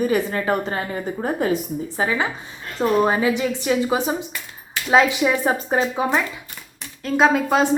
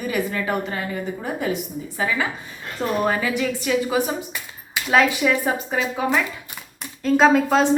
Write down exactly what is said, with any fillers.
Resonate అవుతున్నాయి అనేది కూడా తెలుస్తుంది. సరేనా? సో ఎనర్జీ ఎక్స్చేంజ్ కోసం లైక్, షేర్, సబ్స్క్రైబ్, కామెంట్. ఇంకా మీకు పర్సనల్